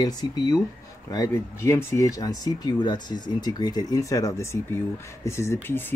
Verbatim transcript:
C P U, right, with G M C H and C P U that is integrated inside of the C P U. This is the P C